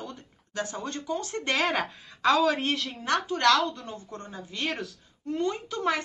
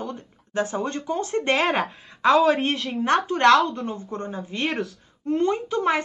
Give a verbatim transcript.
da Saúde considera a origem natural do novo coronavírus muito mais